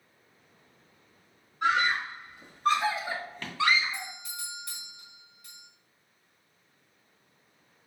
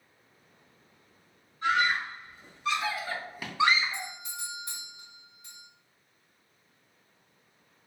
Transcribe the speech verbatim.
(no speech)